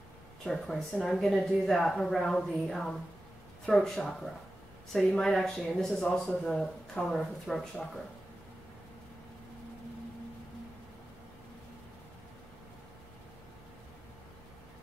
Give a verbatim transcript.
turquoise, and I'm going to do that around the um, throat chakra. So you might actually, and this is also the color of the throat chakra.